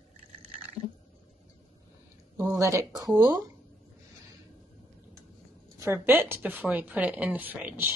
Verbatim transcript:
We'll let it cool for a bit before we put it in the fridge.